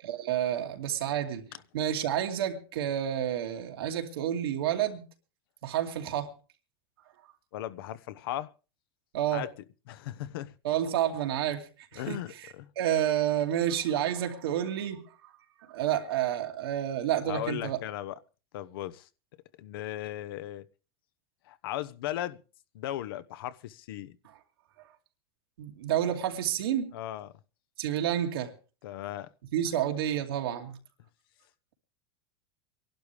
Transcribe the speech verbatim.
آه بس عادل. ماشي، عايزك آه عايزك تقول لي ولد بحرف الحاء. ولد بحرف الحاء. اه. حاتم. سؤال صعب انا عارف. آه ماشي، عايزك تقول لي. لا آه آه لا، دورك هقول انت لك بقى. انا بقى، طب بص. ن- عاوز بلد دولة بحرف السين. دولة بحرف السين. اه. سريلانكا. تمام. في سعودية طبعا.